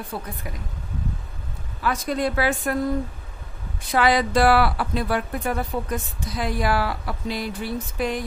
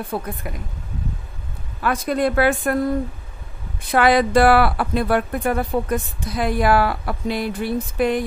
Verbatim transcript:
Focus करें। आजकल ये पर्सन शायद अपने वर्क पे ज़्यादा फोकस्ड है या अपने ड्रीम्स पे